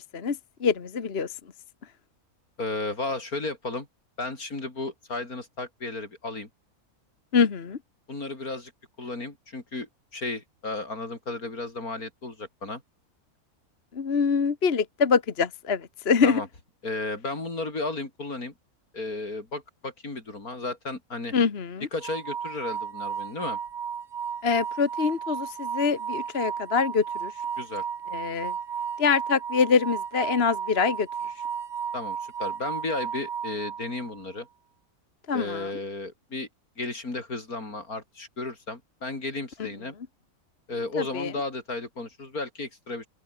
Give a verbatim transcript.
isterseniz yerimizi biliyorsunuz. Ee, valla şöyle yapalım. Ben şimdi bu saydığınız takviyeleri bir alayım. Hı hı. Bunları birazcık bir kullanayım. Çünkü şey e, anladığım kadarıyla biraz da maliyetli olacak bana. Hmm, birlikte bakacağız. Evet. Tamam. Ee, ben bunları bir alayım kullanayım. Ee, bak bakayım bir duruma. Zaten hani Hı hı. birkaç ay götürür herhalde bunlar beni, değil mi? Eee, protein tozu sizi bir üç aya kadar götürür. Güzel. Eee, diğer takviyelerimiz de en az bir ay götürür. Tamam, süper. Ben bir ay bir e, deneyeyim bunları. Tamam. Ee, bir gelişimde hızlanma, artış görürsem ben geleyim Hı size yine. hı. Ee, o zaman Tabii. daha detaylı konuşuruz. Belki ekstra bir